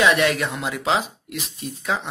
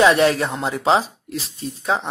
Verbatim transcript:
आ जाएगा हमारे पास इस चीज का